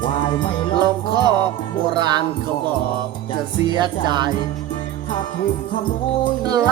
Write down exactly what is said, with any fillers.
วายไม่ลงคอกโบราณเขาบอกจะเสียใจถ้าถูกขโมย